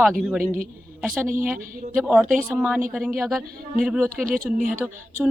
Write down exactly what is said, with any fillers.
आगे भी बढ़ेंगी। ऐसा नहीं है, जब औरतें ही सम्मान नहीं करेंगी, अगर निर्विरोध के लिए चुननी है तो चुन